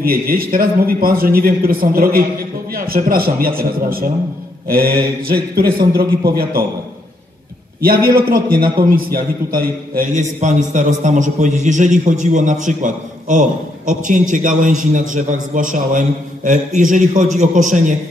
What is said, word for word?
wiedzieć. Teraz mówi pan, że nie wiem, które są drogi... Przepraszam, ja teraz Przepraszam. E, że które są drogi powiatowe. Ja wielokrotnie na komisjach, i tutaj jest pani starosta, może powiedzieć, jeżeli chodziło na przykład o obcięcie gałęzi na drzewach, zgłaszałem, jeżeli chodzi o koszenie